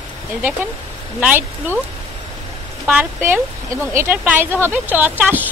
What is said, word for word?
এই দেখেন light blue, purple এবং এটার প্রাইস হবে চারশো